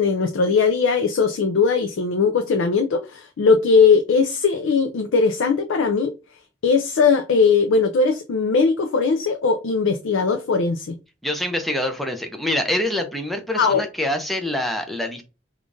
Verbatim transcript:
en nuestro día a día, eso sin duda y sin ningún cuestionamiento. Lo que es eh, interesante para mí es, eh, bueno, ¿tú eres médico forense o investigador forense? Yo soy investigador forense. Mira, eres la primera persona ah, que hace la, la